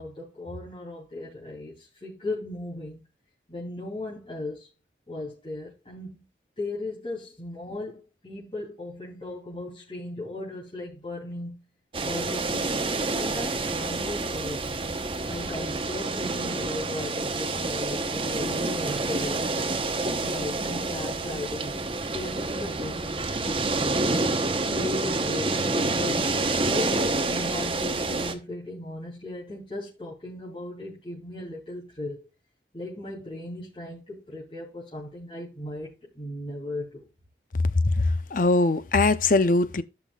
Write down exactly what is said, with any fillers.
of the corner of their eyes, figure moving when no one else was there. And there is the small people often talk about strange orders like burning, burning, sometimes harmless birds, and conspiracies about what is destroyed in the human village, festivals and gaslighting. They never dismiss they ignore them. Why do you think that keeps repeating? Honestly, I think just talking about it give me a little thrill. Like my brain is trying to prepare for something I might never do. Oh, absolutely.